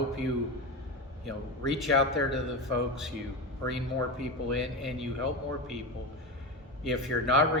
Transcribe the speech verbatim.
hope you, you know, reach out there to the folks, you bring more people in, and you help more people. If you're not